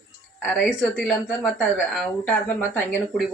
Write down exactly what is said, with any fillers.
Rice ತಿಲ್ಲ ಅಂತಂದ್ರೆ ಮತ್ತೆ ಊಟ ಆದ್ಮೇಲೆ ಮತ್ತೆ ಹಂಗೇನು ಕುಡಿಬೋದು.